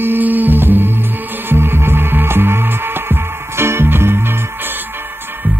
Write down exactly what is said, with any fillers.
(no speech)